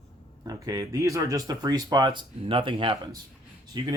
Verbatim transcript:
Okay, these are just the free spots. Nothing happens. So you can